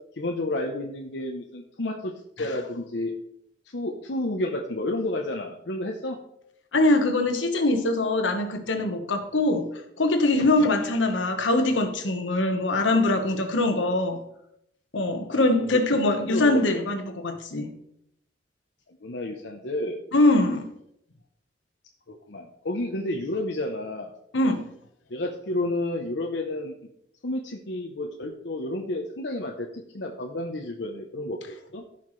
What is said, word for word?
기본적으로 알고 있는 게 무슨 토마토 축제라든지 투 투우 구경 같은 거 이런 거 가잖아. 그런 거 했어? 아니야, 그거는 시즌이 있어서 나는 그때는 못 갔고, 거기 되게 유명한 게 많잖아. 막 가우디 건축물, 뭐 아람브라 궁전 그런 거. 어, 그런 어, 대표 뭐 또 유산들 많이 보고 갔지. 문화유산들. 응, 그렇구만. 거기 근데 유럽이잖아. 응. 내가 듣기로는 유럽에는 소매치기, 뭐 절도 이런 게 상당히 많대. 특히나 관광지 주변에 그런 거 없었어?